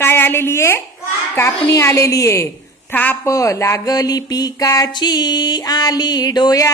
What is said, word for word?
काय आलेली आहे? कापणी आलेली आहे. थाप लागली पिकाची आली डोया